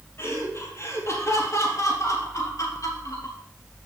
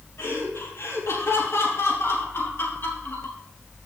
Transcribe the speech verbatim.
(no speech)